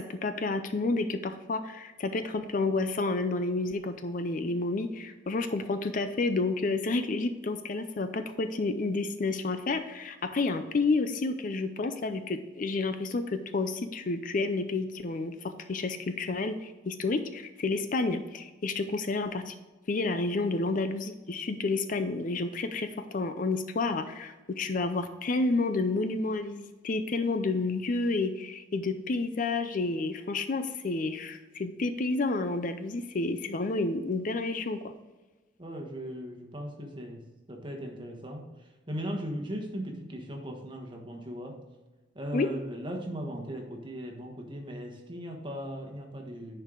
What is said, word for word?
ça peut pas plaire à tout le monde et que parfois ça peut être un peu angoissant, hein, même dans les musées quand on voit les, les momies. Franchement, je comprends tout à fait. Donc, euh, c'est vrai que l'Égypte, dans ce cas-là, ça va pas trop être une, une destination à faire. Après, il y a un pays aussi auquel je pense, là, vu que j'ai l'impression que toi aussi, tu, tu aimes les pays qui ont une forte richesse culturelle, historique, c'est l'Espagne. Et je te conseillerais en particulier la région de l'Andalousie, du sud de l'Espagne, une région très très forte en, en histoire, où tu vas avoir tellement de monuments à visiter, tellement de lieux et, et de paysages. Et franchement, c'est, c'est dépaysant, hein. L'Andalousie, c'est, c'est vraiment une, une belle région, quoi. Voilà, je, je pense que c'est, ça peut être intéressant. Mais maintenant, je- j'ai juste une petite question concernant le Japon, tu vois. Oui? Euh, là, tu m'as vanté les côtés, les bons côtés, mais est-ce qu'il n'y a pas, il n'y a pas de,